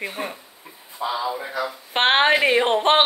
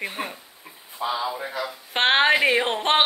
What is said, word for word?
ฟิวเปล่าฟาวเลยครับฟาวดิโหพ่อ